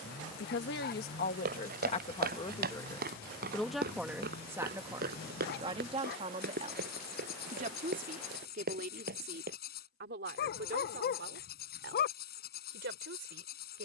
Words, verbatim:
Because they are used all winter to act upon earth and earth, little Jack Horner sat in a corner, riding downtown on the L. He jumped to his feet, gave a lady the seat. I'm a liar, but don't tell him about L. He jumped to his feet,